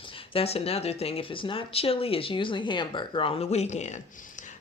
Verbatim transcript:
That's another thing. If it's not chili, it's usually hamburger on the weekend.